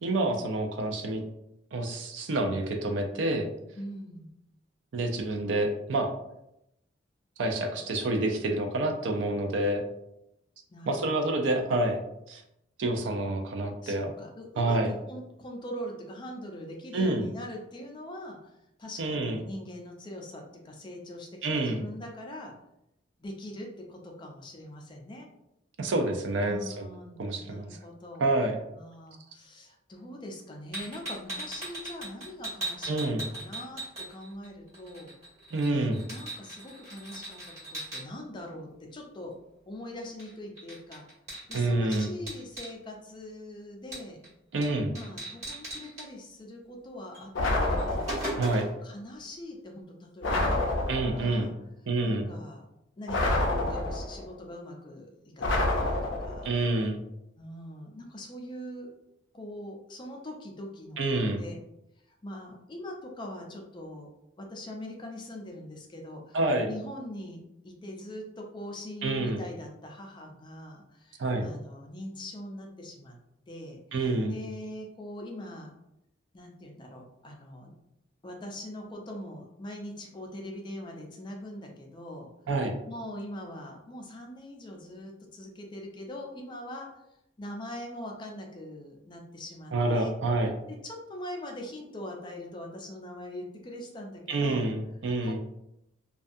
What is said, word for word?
今はその悲しみを素直に受け止めて、うん。で、自分で、まあ、解釈して処理できてるのかなって思うので、ま、それなるほど。はそれではい、強さなのかなって、そうか、ううまはい。くコンコントロールっていうか、ハンドルできるようにうん。なるっていうのは、確かにうん。人間の強さっていうか、成長してきた自うん。分だから、できるってことかもしれませんね。そうですね、そういうこああ、とかもしれなるません。ほど。はい。ああ、どうですかね。なんか昔、じゃあ何が悲しかったうん。かなって考えると、うん。なんかすごく悲しかったことってなんだろうってちょっと思い出しにくいっていうか、う忙しん。い生活で、うん。まあ、途方に暮れたりすることはあったけど、はい。悲しいってほんと例えばどういううんことか、うん。うなんん。か、何かこう、うし仕事がうまくいかなかったりとか、うん。うーん、なんかそういう、こう、その時々のうん。ことで、まあ、今とかはちょっと、私アメリカに住んでるんですけど、はい。日本にいてずっとこう親友みうん。たいだった母が、はい。あの、認知症んなってしまって、うん。で、こう今、何て言うんだろう、あの、私のことも毎日こうテレビ電話で繋ぐんだけど、はい。もう今は、もうさんねん以上ずっと続けてるけど、今は名前も分かんなくなってしまっあら、て、はい。で、ちょっと前までヒントを与えると私の名前を言ってくれてたんだけど、うん、うこん。